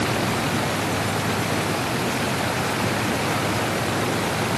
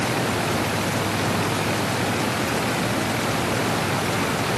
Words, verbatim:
(no speech)